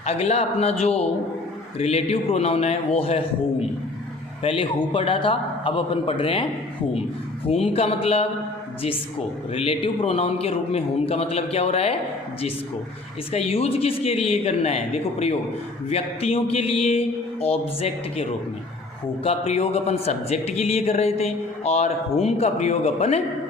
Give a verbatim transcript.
अगला अपना जो रिलेटिव प्रोनाउन है वो है whom। पहले who पढ़ा था, अब अपन पढ़ रहे हैं whom। whom का मतलब जिसको, रिलेटिव प्रोनाउन के रूप में whom का मतलब क्या हो रहा है, जिसको। इसका यूज किसके लिए करना है, देखो प्रयोग व्यक्तियों के लिए ऑब्जेक्ट के रूप में। who का प्रयोग अपन सब्जेक्ट के लिए कर रहे थे और whom का प्रयोग अपन